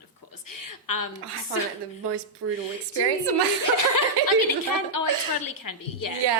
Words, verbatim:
of course. Um, oh, I find so, that the most brutal experience of my life. I mean, it can, oh, it totally can be, yeah. Yeah.